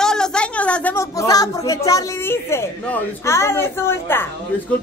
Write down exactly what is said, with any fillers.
Todos los años hacemos posada no, porque Charlie dice. No, disculpa. Ah, resulta. Disculpa.